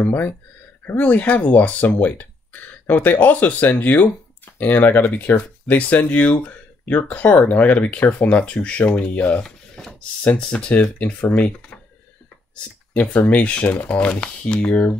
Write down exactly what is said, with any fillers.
I, I really have lost some weight. Now what they also send you, and I gotta be careful, they send you your card. Now I gotta be careful not to show any uh, sensitive informa information on here.